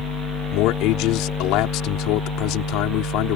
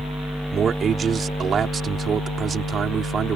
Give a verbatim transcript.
More ages elapsed until at the present time we find a